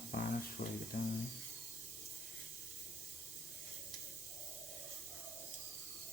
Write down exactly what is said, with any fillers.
panas woy kita